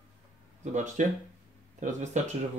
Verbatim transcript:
Zobaczcie. Teraz wystarczy, że